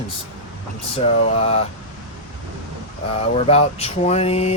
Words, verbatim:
So uh, uh, we're about twenty